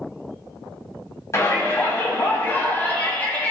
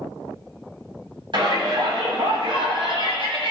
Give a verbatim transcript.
(no speech)